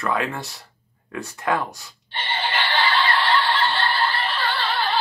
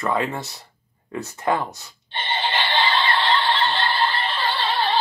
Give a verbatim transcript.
Dryness is towels.